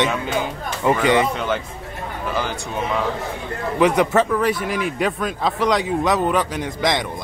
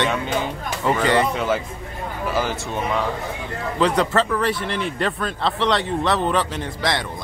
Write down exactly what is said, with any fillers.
You know what I mean? Okay. Where I feel like the other two are mine. Was the preparation any different? I feel like you leveled up in this battle.